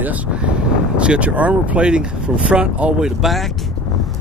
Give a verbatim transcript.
This. It's got your armor plating from front all the way to back.